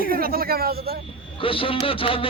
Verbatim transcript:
খুব সুন্দর ছবি।